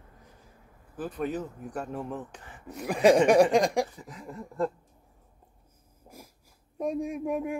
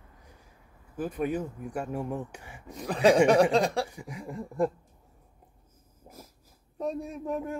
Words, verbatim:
Good for you. You got no milk. I need my milk.